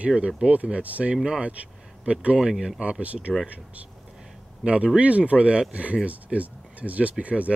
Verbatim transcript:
Here they're both in that same notch, but going in opposite directions. Now the reason for that is, is, is just because that's